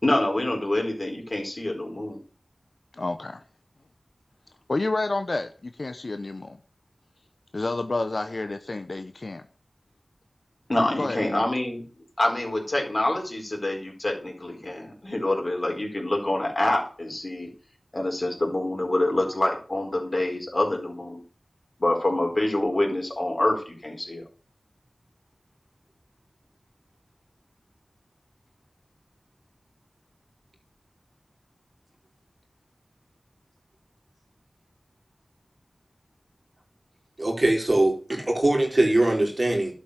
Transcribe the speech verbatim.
No, no, we don't do anything. You can't see a new moon. Okay. Well, you're right on that. You can't see a new moon. There's other brothers out here that think that you can. No, Go you ahead. can't. I mean, I mean, with technology today, you technically can. You know what I mean? Like, you can look on an app and see, in a sense, the moon and what it looks like on them days other than the moon. But from a visual witness on Earth, you can't see it. Okay, so according to your understanding,